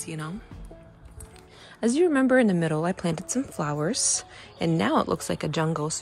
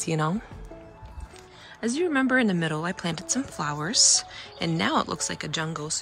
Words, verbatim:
you know? As you remember, in the middle, I planted some flowers, and now it looks like a jungle.